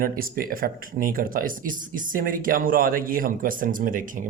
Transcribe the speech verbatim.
इस पे इफेक्ट नहीं करता। इस इस इससे मेरी क्या मुराद है, ये हम क्वेश्चंस में देखेंगे।